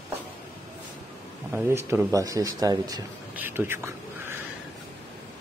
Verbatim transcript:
А здесь турбасы ставите штучку.